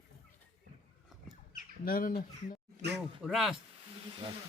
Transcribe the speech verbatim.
No, no, no. No, no rust. Rust.